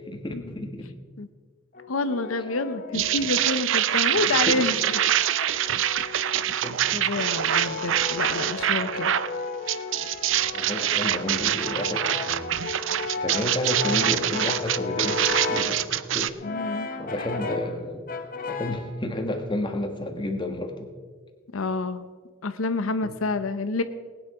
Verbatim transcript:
والله غبي والله تنسين يكونوا قدامي وبعدين لا لا مش ممكن. كمان تعرف إن دي في واحدة وبحب بحب أفلام محمد سعد جدا برضه. اه أفلام محمد سعد اللي